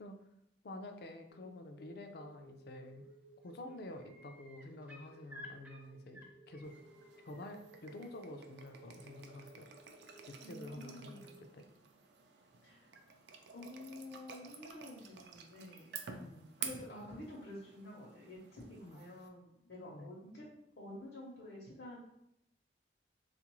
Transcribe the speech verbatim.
그 만약에 그러면은 미래가 이제 고정되어 있다고 생각을 하세요? 아니면 이제 계속 변할, 유동적으로 존재할 거라고 생각하세요? 예측을 한번 생각했을 때. 어, 생각은 드는데, 그래서, 아, 그게 좀 그래서 중요한 것 같아요. 예측이 과연 내가 네. 언제, 어느 정도의 시간